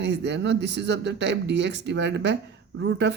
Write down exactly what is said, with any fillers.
is there? No, this is of the type dx divided by root of